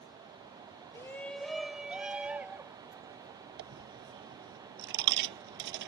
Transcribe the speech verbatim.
(no speech)